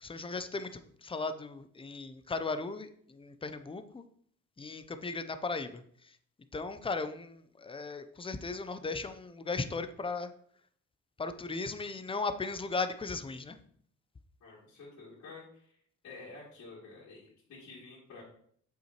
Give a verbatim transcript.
O São João já escutei muito falado em Caruaru, em Pernambuco, e em Campina Grande, na Paraíba. Então, cara, um, é, com certeza o Nordeste é um lugar histórico para para o turismo e não apenas lugar de coisas ruins, né? Ah, com certeza. Cara, é, é aquilo, cara. É, tu tem que vir pra